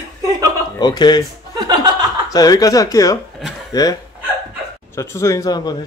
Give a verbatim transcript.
예. 오케이. 자, 여기까지 할게요. 예. 자, 추석 인사 한번 해.